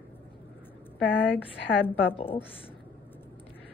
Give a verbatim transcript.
Bags had bubbles.